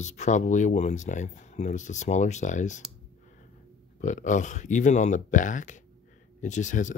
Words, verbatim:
This is probably a woman's knife. Notice the smaller size. But uh, even on the back, it just has